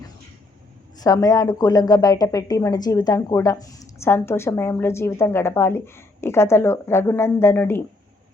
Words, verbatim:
సమయానుకూలంగా బయటపెట్టి మన జీవితం కూడా సంతోషమయంలో జీవితం గడపాలి. ఈ కథలో రఘునందనుడి